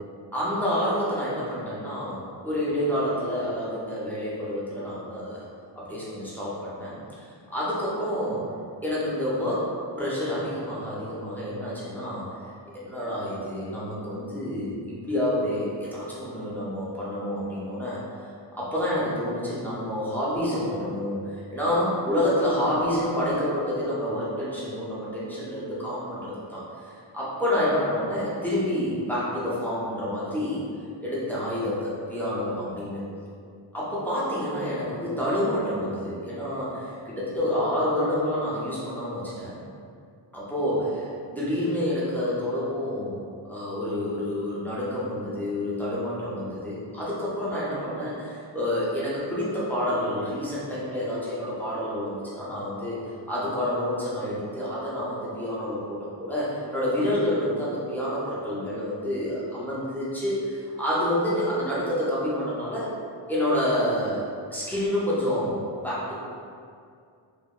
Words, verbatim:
அந்த ஆர்வத்த நான் என்ன பண்ணிட்டேன்னா, ஒரு இடைக்காலத்தில அதாவது இந்த வேலை பருவத்தில நான் வந்து அத அப்படியே கொஞ்சம் ஸ்டாப் பண்ணேன். அதுக்கப்புறம் எனக்கு இந்த வொர்க் பிரஷர் அதிகமாக, அதிகமாக என்னாச்சுன்னா, "என்னடா இது நமக்கு வந்து இப்படி ஆகுதே! ஏதாச்சும் ஒண்ணு நம்ம பண்ணணும்." அப்படின்னோனே, அப்பதான் எனக்கு தோணுச்சு, நம்ம ஹாபீஸ பண்ணணும். ஏன்னா, உலகத்தில ஹாபீஸ்ன்னு படைக்கப்பட்டது நம்ம வொர்க் டென்ஷனும், நம்ம டென்ஷன்ல இருந்து காம் பண்றதுக்கு தான். அப்ப நான் என்ன பண்ணேன், திரும்பி பேக் டூ த ஃபார்ம்ன்ற மாதிரி எடுத்தேன் ஆயுதத்த, பியானோ அப்படின்னு. அப்ப பார்த்தீங்கன்னா, எனக்கு வந்து தடுமாற்றம் வந்தது. ஏன்னா, கிட்டத்தட்ட ஒரு ஆறு வருடங்களா நான் அத யூஸ் பண்ணாம வச்சுட்டேன். அப்போ திடீர்னு எனக்கு அத தொடவும் அ ஒரு ஒரு ஒரு நடுக்கம் வந்தது. ஒரு தடுமாற்றம் வந்தது. அதுக்கப்புறம் நான் என்ன பண்ணேன், அ எனக்கு பிடித்த பாடல்கள் ரீசென்ட் டைம்ல ஏதாச்சும் என்னோட பாடல்கள் வந்துச்சுன்னா, நான் வந்து அதுக்கான நோட்ஸ நான் எடுத்து, அத நான் வந்து பியானோல போட போட, என்னோட விரல்கள் வந்து அந்த பியானோ பற்கள் மேல வந்து அமர்ந்துச்சு. அது வந்து அந்த நடுக்கத்த கம்மி பண்ணனால, என்னோட ஸ்கில்லும் கொஞ்சம் பேக்